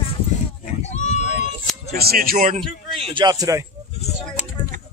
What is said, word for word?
Good to see you, Jordan. Good job today.